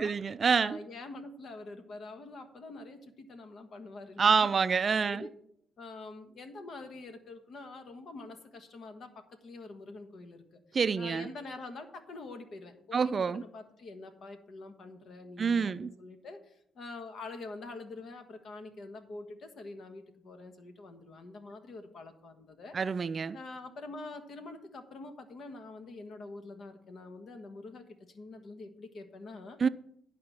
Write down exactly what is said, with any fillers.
சரிங்க. அ. அ என் மனசுல அவரு இருப்பாரு. அவரு தான் அப்பதான் நெறைய சுட்டித்தனம்லாம் பண்ணுவாரு இல்லைங்களா? ஆமாங்க. அ. ஆம் எந்த மாதிரி இருக்குன்னா, ரொம்ப மனசு கஷ்டமா இருந்தா பக்கத்திலேயே ஒரு முருகன் கோயில் இருக்கு. அ சரிங்க. எந்த நேரம் இருந்தாலும் டக்குனு ஓடி போயிருவேன். போய் ஓஹோ! முருகன பார்த்துட்டு, "என்னப்பா இப்படிலாம் பண்ற நீ?" ம். அப்படின்னு சொல்லிட்டு, அ அழுகை வந்தா அழுதுருவேன். அப்புறம் காணிக்கை இருந்தா போட்டுட்டு, சரி நான் வீட்டுக்கு போறேன்னு சொல்லிட்டு வந்துருவேன். அந்த மாதிரி ஒரு பழக்கம் இருந்தது. அருமைங்க. அ அப்புறமா திருமணத்துக்கு அப்புறமும் பார்த்தீங்கன்னா, நான் வந்து என்னோட ஊர்ல தான் இருக்கேன். நான் வந்து அந்த முருகா கிட்ட சின்னதுலேருந்து எப்படி கேட்பேன்னா, ம்.